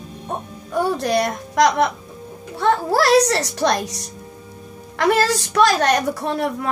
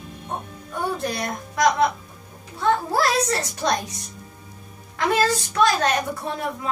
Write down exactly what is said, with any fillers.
Oh, oh dear. That, that, what, what is this place? I mean, I just spotted that at the corner of my